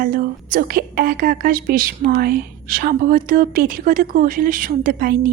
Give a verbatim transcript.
আলো, চোখে এক আকাশ বিস্ময়। সম্ভবত পৃথিবীর কথা কৌশলে শুনতে পাইনি।